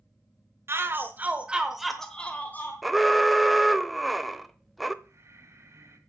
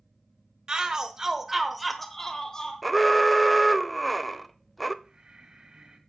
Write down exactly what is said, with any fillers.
Ow! Ow! Ow! Ow! Ow! Ow!